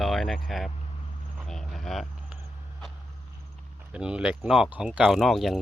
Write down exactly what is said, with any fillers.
ร้อยนะครับนี่นะฮะเป็นเหล็กนอกของเก่านอกอย่าง